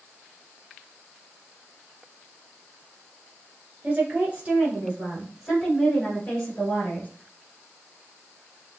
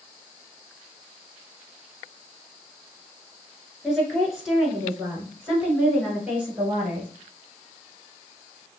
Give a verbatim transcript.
There's a great stirring in Islam, something moving on the face of the waters.